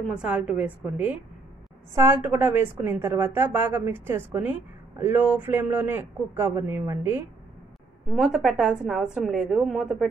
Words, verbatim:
Salt వేసుకోండి. Salt కూడా వేసుకున్న తర్వాత బాగా మిక్స్ చేసుకొని లో ఫ్లేమ్లోనే కుక్ అవ్వనివ్వండి. మూత పెట్టాల్సిన అవసరం లేదు. మూత